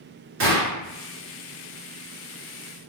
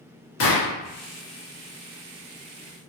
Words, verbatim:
(no speech)